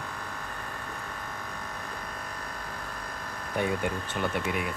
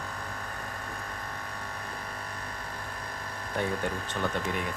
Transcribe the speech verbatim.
তাই ওদের উচ্ছলতা বেড়ে গেছে।